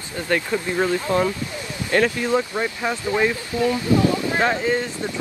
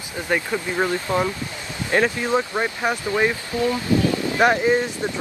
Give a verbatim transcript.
as they could be really fun. And if you look right past the wave pool, that is the